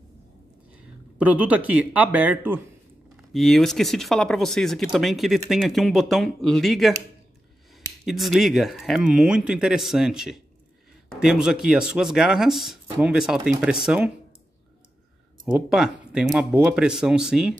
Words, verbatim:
Produto aqui aberto. E eu esqueci de falar para vocês aqui também que ele tem aqui um botão liga e desliga. É muito interessante. Temos aqui as suas garras. Vamos ver se ela tem pressão. Opa, tem uma boa pressão sim.